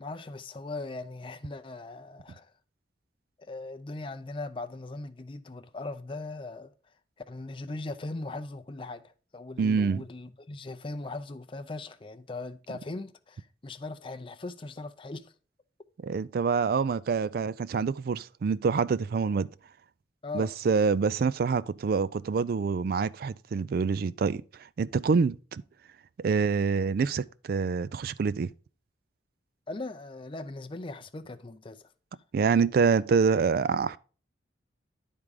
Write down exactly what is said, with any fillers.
ما اعرفش، بس هو يعني احنا آه، الدنيا عندنا بعد النظام الجديد والقرف ده، يعني الجيولوجيا فهم وحفظ وكل حاجة، وال- امم. والبيولوجيا فهم وحفظ وفاهم فشخ. يعني انت انت فهمت مش هتعرف تحل، حفظت مش هتعرف تحل. طب اه ما كا- كا- كانش عندكم فرصة ان انتوا حتى تفهموا المادة. اه. بس بس انا بصراحة كنت ب- كنت برضو معاك في حتة البيولوجي. طيب انت كنت آه، نفسك ت- تخش كلية ايه؟ انا آه، لا، بالنسبة لي حاسبات كانت ممتازة. يعني انت انت آه،